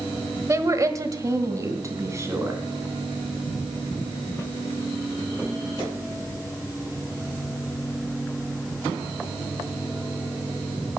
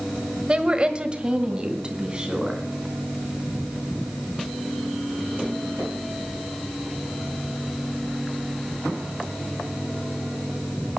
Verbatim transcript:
They were entertaining you, to be sure.